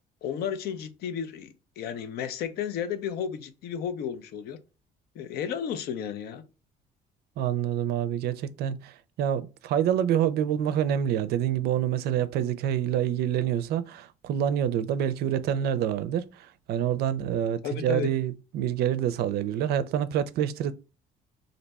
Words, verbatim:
Onlar için ciddi bir, yani meslekten ziyade bir hobi, ciddi bir hobi olmuş oluyor. E, helal olsun yani ya. Anladım abi. Gerçekten ya faydalı bir hobi bulmak önemli ya. Dediğin gibi onu mesela yapay zeka ile ilgileniyorsa kullanıyordur da, belki üretenler de vardır. Yani oradan e, Tabii tabii. ticari bir gelir de sağlayabilirler. Hayatlarını pratikleştirip